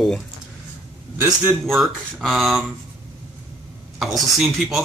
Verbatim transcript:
This did work. Um, I've also seen people